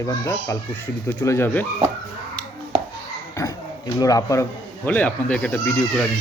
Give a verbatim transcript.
বান্ধা কাল পরশু দিতে চলে যাবে। এগুলোর আপার হলে আপনাদেরকে একটা ভিডিও করে